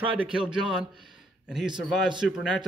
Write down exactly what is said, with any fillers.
tried to kill John, and he survived supernaturally.